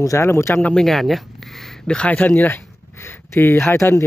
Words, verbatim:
Giá là một trăm năm mươi ngàn nhé. Được hai thân như này. Thì hai thân thì